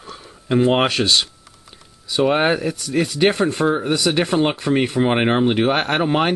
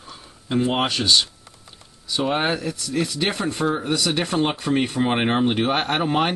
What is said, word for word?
and washes. So uh, it's it's different for this is a different look for me from what I normally do. I, I don't mind